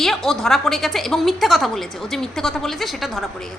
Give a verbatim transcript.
গিয়ে ও ধরা পড়ে গেছে এবং মিথ্যে কথা বলেছে, ও যে মিথ্যে কথা বলেছে সেটা ধরা পড়ে গেছে।